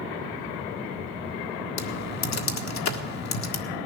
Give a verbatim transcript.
(no speech)